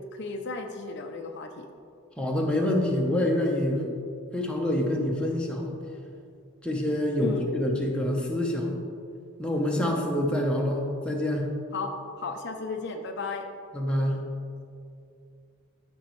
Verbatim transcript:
可以再继续聊这个话题。好的，没问题，我也愿意，非常乐意跟你分享这些有趣的嗯，这个思想。那我们下次再聊了，再见，好好，下次再见，拜拜。拜拜。